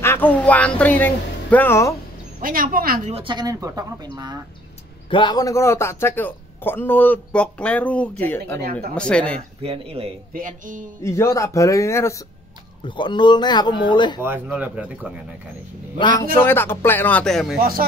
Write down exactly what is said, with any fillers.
Aku wantri ning bang oh. Kowe nyampo ngantri kok cek ning botok ngono penak. Gak aku ning kono tak cek kok nol bok kleru iki anu mesine. B N I le. B N I. Iya tak baleni terus kok nol nih aku mulih. Wes nol ya berarti gak enak kan sini. Langsung tak keplekno A T M-e.